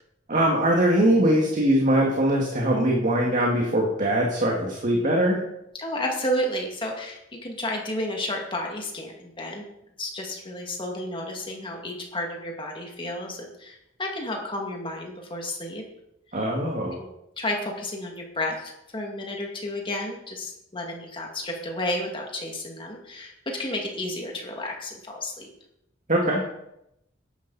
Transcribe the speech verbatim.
Um, are there any ways to use mindfulness to help me wind down before bed so I can sleep better? Oh, absolutely. So you can try doing a short body scan in bed. It's just really slowly noticing how each part of your body feels, and that can help calm your mind before sleep. Oh, Try focusing on your breath for a minute or two again. Just let any thoughts drift away without chasing them, which can make it easier to relax and fall asleep. okay.